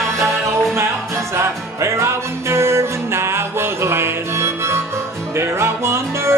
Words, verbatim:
Down that old mountainside, where I wandered when I was a lad. There I wandered.